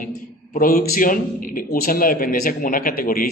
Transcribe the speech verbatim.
producción usan la dependencia como una categoría